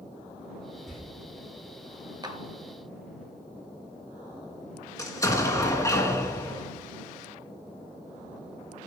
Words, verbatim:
(no speech)